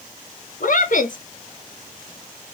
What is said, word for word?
What happened?